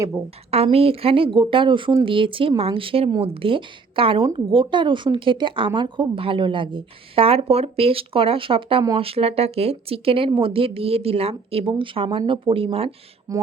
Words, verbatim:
দেব। আমি এখানে গোটা রসুন দিয়েছি মাংসের মধ্যে, কারণ গোটা রসুন খেতে আমার খুব ভালো লাগে। তারপর পেস্ট করা সবটা মশলাটাকে চিকেনের মধ্যে দিয়ে দিলাম এবং সামান্য পরিমাণ